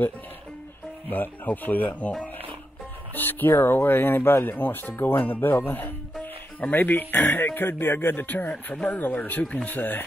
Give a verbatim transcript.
But hopefully that won't scare away anybody that wants to go in the building. Or maybe it could be a good deterrent for burglars, who can say?